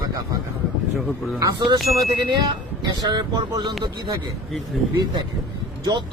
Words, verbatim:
আসরের সময় থেকে নিয়ে এশারের পর পর্যন্ত কি থাকে? ভিড় থাকে। যত